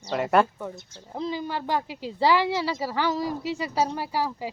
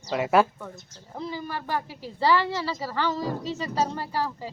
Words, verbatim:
પડે કા પડવું પડે અમને માર બા કે જા અહીંયા નકર હા હું એમ કી શકતા મે કામ કઈ